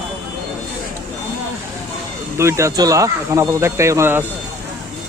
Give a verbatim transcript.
দুইটা চোলা এখন আপাতত একটাই ওনারা